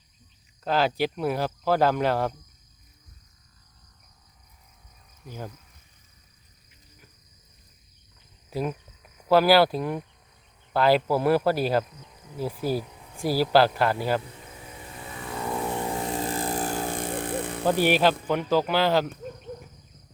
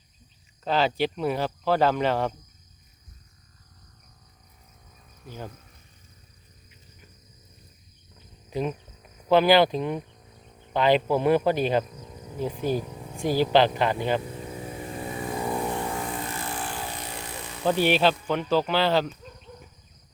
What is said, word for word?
ก็เจ็ดมือครับพ่อดำแล้วครับนี่ครับถึงความยาวถึงปลายปลายมือพอดีครับนี่สี่สี่อยู่ปากถาดนี่ครับพอดีครับฝนตกมากครับ